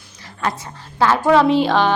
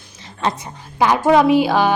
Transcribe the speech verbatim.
আচ্ছা, তারপর আমি